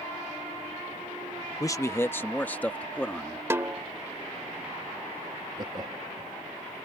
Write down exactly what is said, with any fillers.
Wish we had some more stuff to put on there.